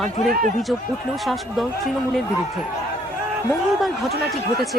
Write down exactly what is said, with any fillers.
মারধরের অভিযোগ উঠল শাসক দল তৃণমূলের বিরুদ্ধে। মঙ্গলবার ঘটনাটি ঘটেছে